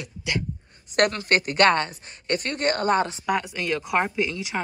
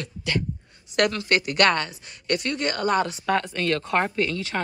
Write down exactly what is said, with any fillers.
seven fifty. Guys, if you get a lot of spots in your carpet and you try